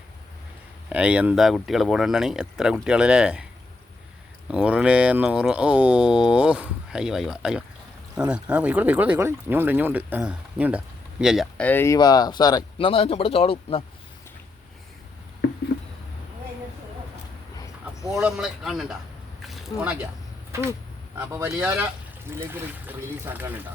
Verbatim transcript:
ഏയ് എന്താ കുട്ടികൾ പോകണ്ടാണ്, എത്ര കുട്ടികളല്ലേ, നൂറില് നൂറ്. ഓ അയ്യോ അയ്യോ അയ്യോ അതെ ആ പോയിക്കോളെ പോയിക്കോളെ പോയിക്കോളെ ഇനിയുണ്ട് ഇനിയുണ്ട് ആ ഇനിയുണ്ടാ ഇല്ല ഏയ് വാ സാറേ എന്നാ ഇവിടെ ചോടും. എന്നാ അപ്പോൾ നമ്മൾ കാണണ്ട ഓണാക്കിയ അപ്പോൾ വലിയാര ഇതിലേക്ക് റിലീസ് ആക്കാനുണ്ടോ.